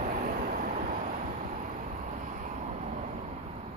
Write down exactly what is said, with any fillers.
(no speech)